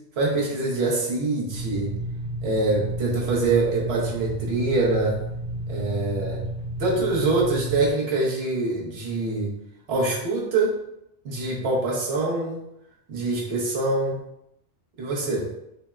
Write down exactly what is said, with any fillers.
faz pesquisa de ascite, é, tenta fazer hepatimetria, né? É, tantas outras técnicas de, de ausculta, de palpação, de inspeção. E você?